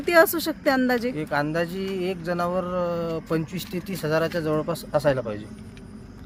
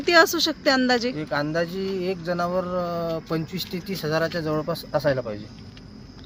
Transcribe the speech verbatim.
किती असू शकते अंदाजे? एक अंदाजे एक जनावर पंचवीस ते तीस हजाराच्या जवळपास असायला पाहिजे.